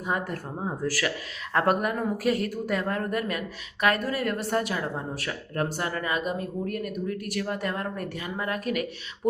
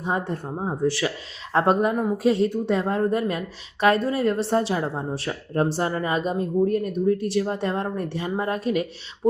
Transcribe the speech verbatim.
હાથ ધરવામાં આવ્યો છે. આ પગલાંનો મુખ્ય હેતુ તહેવારો દરમિયાન કાયદો અને વ્યવસ્થા જાળવવાનો છે. રમઝાન અને આગામી હોળી અને ધૂળેટી જેવા તહેવારોને ધ્યાનમાં રાખીને